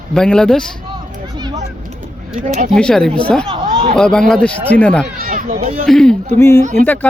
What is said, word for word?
বাংলাদেশ মিশারি visa ও বাংলাদেশ চিনে না তুমি ইন্তেকাল